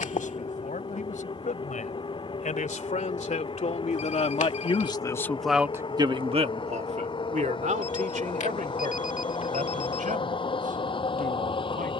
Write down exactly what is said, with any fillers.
before, but he was a good man. And his friends have told me that I might use this without giving them off it. We are now teaching everywhere that the generals do